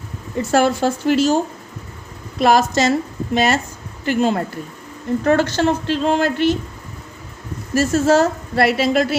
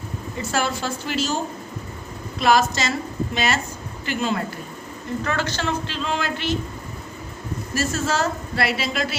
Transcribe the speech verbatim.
It's our first video, class ten maths trigonometry. Introduction of trigonometry. This is a right angle triangle.